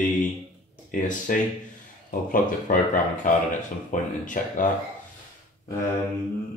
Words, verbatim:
the E S C. I'll plug the programming card in at some point and check that. Um,